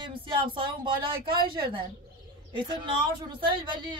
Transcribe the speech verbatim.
میسی همسایمون بالای کارش شدن ایتون نام شروع سرش ولی